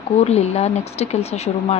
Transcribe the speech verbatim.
ಕೂರಲಿಲ್ಲ. Next ಕೆಲಸ ಶುರು ಮಾಡಿ